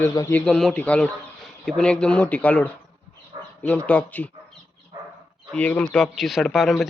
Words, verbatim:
बाकी एकदम मोठी कालोड, ही पण एकदम मोठी कालोड, एकदम टॉपची, ही एकदम टॉपची सडपारंब्या